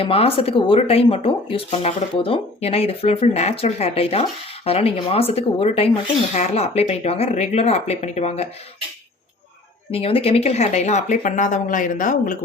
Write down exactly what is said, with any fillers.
மாதத்துக்கு ஒரு டைம் மட்டும் யூஸ் பண்ணால் கூட போதும். ஏன்னா இது full and full natural hair dye தான். அதனால் நீங்கள் மாதத்துக்கு ஒரு டைம் மட்டும் உங்கள் ஹேரில் அப்ளை பண்ணிவிட்டு வாங்க. ரெகுலராக அப்ளை பண்ணிவிட்டு வாங்க. நீங்கள் வந்து கெமிக்கல் ஹேர் டைலாம் அப்ளை பண்ணாதவங்களாக இருந்தால் உங்களுக்கு